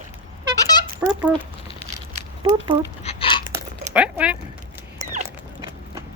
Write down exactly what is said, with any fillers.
Boop, boop. Boop, boop. What, what?